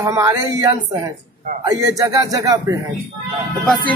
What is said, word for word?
हमारे यंस हैं, ये जगह जगह पे हैं, तो बस